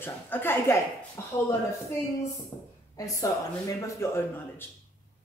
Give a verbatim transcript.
Okay, again, a whole lot of things and so on. Remember, your own knowledge.